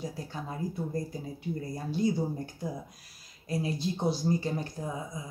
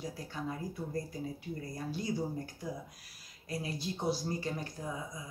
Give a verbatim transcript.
Dhe te kanë arritur veten e tyre, janë lidhur me këtë energji kozmike, me këtë